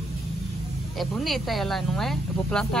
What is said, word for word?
É bonita ela, não é? Eu vou plantar.